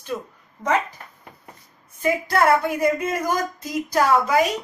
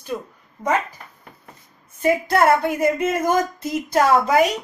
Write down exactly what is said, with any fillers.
two. But sector, அப்ப இது எப்படி எழுதுவோம்? theta by